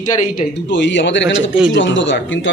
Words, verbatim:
এইটার এইটাই দুটো এই আমাদের এখানে তো প্রচুর অন্ধকার কিন্তু